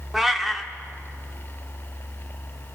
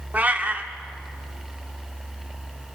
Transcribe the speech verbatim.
(no speech)